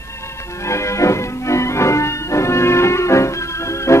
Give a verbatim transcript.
(no speech)